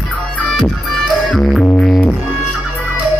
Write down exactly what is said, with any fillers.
(no speech)